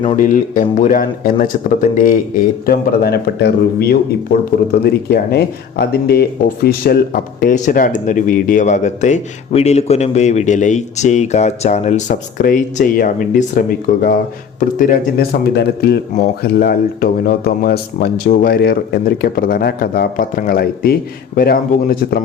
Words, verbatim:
ിൽ എമ്പുരാൻ എന്ന ചിത്രത്തിൻ്റെ ഏറ്റവും പ്രധാനപ്പെട്ട റിവ്യൂ ഇപ്പോൾ പുറത്തുവന്നിരിക്കുകയാണ്. അതിൻ്റെ ഒഫീഷ്യൽ അപ്ഡേഷനാണ് ഇന്നൊരു വീഡിയോ ഭാഗത്ത്. വീഡിയോയിലേക്ക് മുൻപേ വീഡിയോ ലൈക്ക് ചെയ്യുക, ചാനൽ സബ്സ്ക്രൈബ് ചെയ്യാൻ വേണ്ടി ശ്രമിക്കുക. പൃഥ്വിരാജിൻ്റെ സംവിധാനത്തിൽ മോഹൻലാൽ, ടൊവിനോ തോമസ്, മഞ്ജു വാര്യർ എന്നൊക്കെ പ്രധാന കഥാപാത്രങ്ങളായി വരാൻ പോകുന്ന ചിത്രം